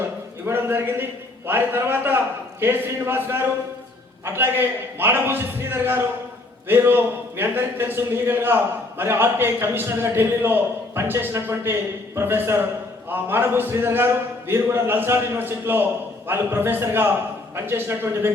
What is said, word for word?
ఇవ్వడం జరిగింది. వారి తర్వాత కె శ్రీనివాస్ గారు, అట్లాగే మాడమూసి శ్రీధర్ గారు. వీరు మీ అందరికీ తెలుసు, లీగల్ గా మరి ఆర్టీఐ కమిషనర్ గా ఢిల్లీలో పనిచేసినటువంటి ప్రొఫెసర్ మాడమూసి శ్రీధర్ గారు. వీరు కూడా నల్సార్ యూనివర్సిటీలో వాళ్ళు ప్రొఫెసర్ గా పనిచేసినటువంటి